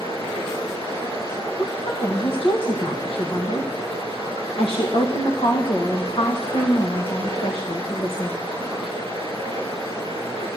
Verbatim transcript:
What was Josie got, she wondered, as she opened the car door and paused for a moment on the threshold to listen.